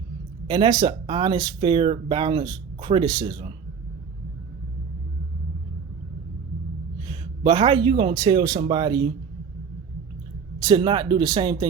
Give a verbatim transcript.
And that's an honest, fair, balanced criticism. But how you gonna tell somebody to not do the same thing